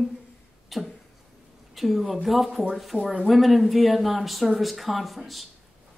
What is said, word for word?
to, to Gulfport for a Women in Vietnam Service Conference.